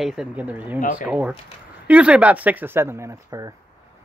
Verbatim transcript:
He said give the resume okay. score. Usually about six to seven minutes per